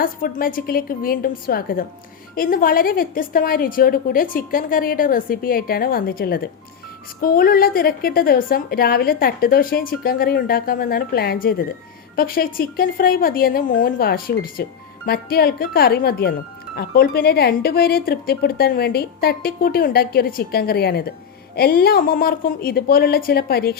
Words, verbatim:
Food മാജിക്കിലേക്ക് വീണ്ടും സ്വാഗതം. ഇന്ന് വളരെ വ്യത്യസ്തമായ രുചിയോട് കൂടിയ ചിക്കൻ കറിയുടെ റെസിപ്പി ആയിട്ടാണ് വന്നിട്ടുള്ളത്. സ്കൂളുള്ള തിരക്കിട്ട ദിവസം രാവിലെ തട്ടുദോശയും ചിക്കൻ കറിയും ഉണ്ടാക്കാമെന്നാണ് പ്ലാൻ ചെയ്തത്. പക്ഷേ ചിക്കൻ ഫ്രൈ മതിയെന്ന് മോൻ വാശി പിടിച്ചു. മറ്റേയാൾക്ക് കറി മതിയെന്നും. അപ്പോൾ പിന്നെ രണ്ടുപേരെ തൃപ്തിപ്പെടുത്താൻ വേണ്ടി തട്ടിക്കൂട്ടി ഉണ്ടാക്കിയൊരു ചിക്കൻ കറിയാണിത്. എല്ലാ അമ്മമാർക്കും ഇതുപോലുള്ള ചില പരീക്ഷ